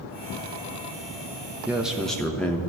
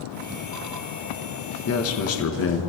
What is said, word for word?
Yes, Mister Pin.